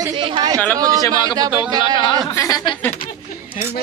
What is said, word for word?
Say hi. Kala mo di siya makakapunta ko lang ha.